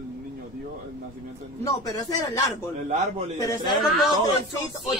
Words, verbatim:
El niño dio el nacimiento del niño. No, pero ese era el árbol. El árbol y pero el ese árbol todo jovencito,